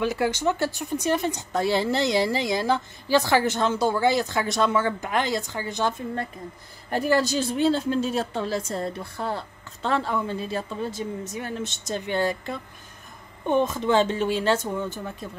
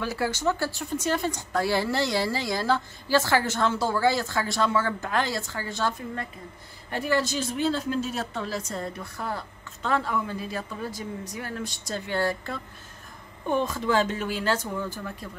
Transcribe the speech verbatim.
لك الرشوه كتشوف انت فين تحطها، يا هنا يا هنا يا هنا، يا تخرجها مدوره يا تخرجها مربعه يا تخرجها فين ما كان. هذه غتجي زوينه في منديل ديال الطبلات هادو، واخا قفطان او منديل ديال الطبلات تجي مزيانه مشتها فيها هكا وخدوها باللوينات وانتم كيبغيو.